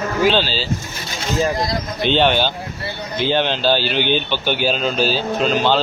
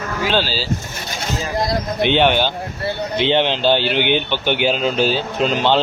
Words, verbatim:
వీళ్ళని వెయ్యి యాభై వెయ్యి యాభై అంట ఇరవై కేజీలు పక్క గ్యారెంటీ ఉంటుంది చూడండి. మాల్